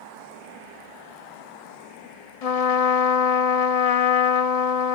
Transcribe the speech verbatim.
(no speech)